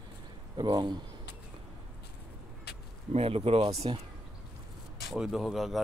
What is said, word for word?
এবং মেয়ে লোকেরও আছে। ওই দেখো